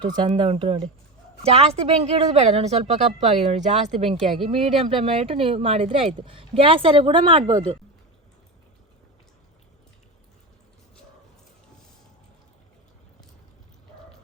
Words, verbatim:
ಚಂದ ಉಂಟು ನೋಡಿ. ಜಾಸ್ತಿ ಬೆಂಕಿ ಇಡೋದು ಬೇಡ ನೋಡಿ, ಸ್ವಲ್ಪ ಕಪ್ಪಾಗಿ ನೋಡಿ, ಜಾಸ್ತಿ ಬೆಂಕಿ ಹಾಕಿ ಮೀಡಿಯಂ ಫ್ಲೇಮ್ ಇಟ್ಟು ನೀವು ಮಾಡಿದರೆ ಆಯಿತು. ಗ್ಯಾಸಲ್ಲಿ ಕೂಡ ಮಾಡ್ಬೋದು.